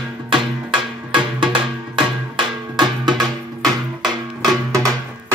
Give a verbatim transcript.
(no speech)